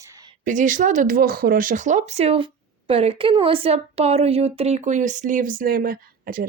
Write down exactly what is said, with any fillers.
Підійшла до двох хороших хлопців, перекинулася парою-трійкою слів з ними, а через